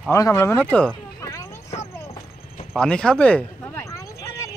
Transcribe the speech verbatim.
আমার কামড়াবে না তো? পানি খাবে?